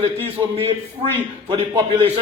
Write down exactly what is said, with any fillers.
It is were made free for the population.